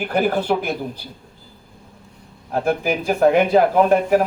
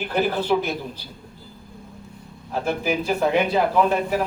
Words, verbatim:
ही खरी खसोटी आहे तुमची. आता त्यांचे सगळ्यांचे अकाउंट आहेत का